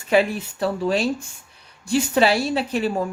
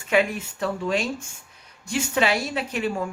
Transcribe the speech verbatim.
que ali estão doentes, distrair naquele momento